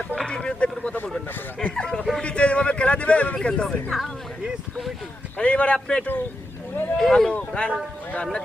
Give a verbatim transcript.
কমিটির বিরুদ্ধে কোনো কথা বলবেন না আপনারা। কমিটি যেভাবে খেলা দিবে এভাবে খেলতে হবে। ইস কমিটি। এবারে আপনি একটু ভালো গান গান